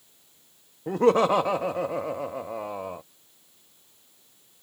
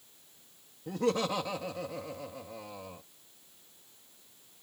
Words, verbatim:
(no speech)